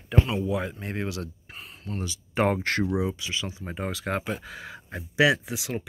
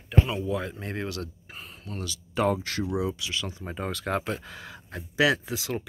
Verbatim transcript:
Don't know what. Maybe it was a one of those dog chew ropes or something my dog's got, but I bent this little